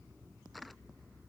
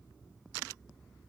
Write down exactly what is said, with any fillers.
(no speech)